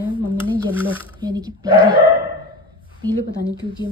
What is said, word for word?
mummy ने yellow यानी कि पीले पीले पता नहीं क्यों किया